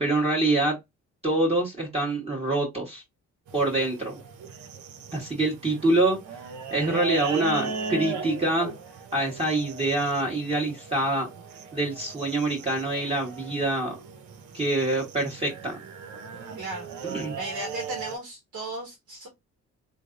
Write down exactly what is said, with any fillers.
pero en realidad todos están rotos por dentro. Así que el título es en realidad una crítica a esa idea idealizada del sueño americano y la vida que perfecta. Claro, la idea que tenemos todos